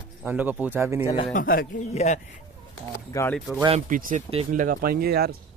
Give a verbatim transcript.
हम लोग को पूछा भी नहीं रहे। गाड़ी पे पीछे देख नहीं लगा पाएंगे यार।